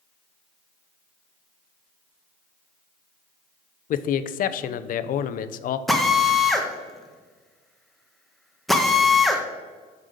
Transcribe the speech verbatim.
With the exception of their ornaments, all